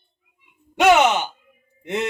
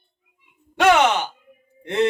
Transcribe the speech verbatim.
না